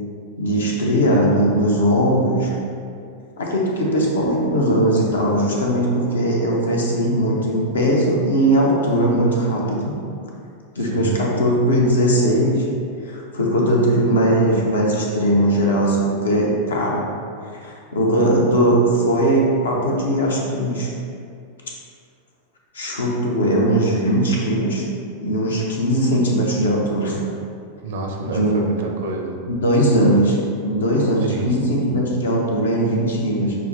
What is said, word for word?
de estreia, né, dos longos. Acredito que principalmente nos longos, então, justamente porque eu cresci muito em peso e em altura muito rápido. Dos meus catorze para os dezesseis, foi quando eu tive mais, mais estreia no geral, assim, porque, cara, eu, gan- do- foi papo de acho que uns, chuto eu, uns vinte quilos e uns quinze centímetros de altura. Nossa, cara, foi muita coisa. Dois anos. Dois anos, Sim. quinze centímetros de altura e vinte quilos.